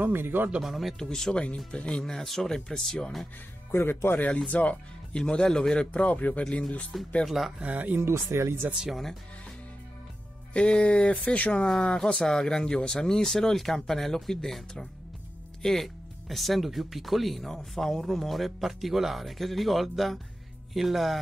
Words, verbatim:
non mi ricordo, ma lo metto qui sopra in, in sovraimpressione, quello che poi realizzò il modello vero e proprio per, per la uh, industrializzazione, e fece una cosa grandiosa: misero il campanello qui dentro e, essendo più piccolino, fa un rumore particolare che ricorda il